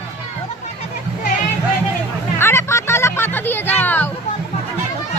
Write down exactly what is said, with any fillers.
আরে পাতালা পাতা দিয়ে যাও।